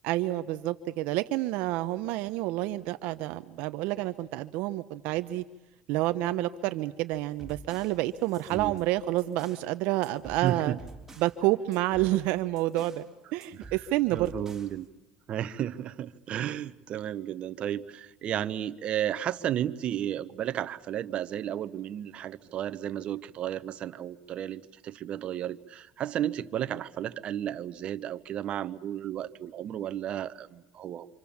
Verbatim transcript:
أيوه بالضبط كده، لكن هُم يعني والله ده ده ب باقول لك أنا كنت قدّهم وكنت عادي اللي هو بنعمل أكتر من كده يعني، بس أنا اللي بقيت في مرحلة إمم. عمرية خلاص بقى مش قادرة أبقى باcope مع الموضوع ده، السِن برضه. مفهوم جدًا. تمام جدًا. طيب يعني آآ حاسة إن أنتِ إقبالِك على الحفلات بقى زي الأول بما إن الحاجة بتتغيّر زي ما ذوقِك اتغيّر مثلًا أو الطريقة اللي أنتِ بتحتفلي بيها اتغيّرت، حاسة إن أنتِ إقبالِك على الحفلات قَل أو زاد أو كده مع مرور الوقت والعمر والّا آمم هو، هو؟